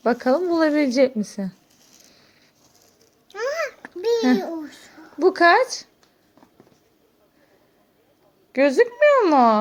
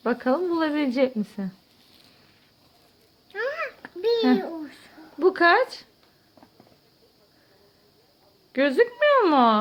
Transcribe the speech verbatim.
Bakalım bulabilecek misin? Bir Bu kaç? Gözükmüyor mu?